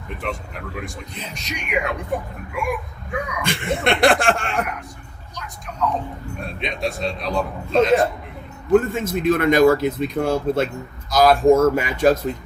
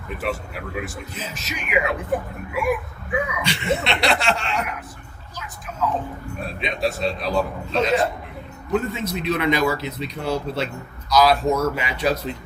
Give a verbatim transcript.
It doesn't. Everybody's like, yeah, shit, yeah, we fucking go, yeah, let's go. And yeah, that's it. I love it. Oh, yeah. One of the things we do on our network is we come up with like odd horror matchups. We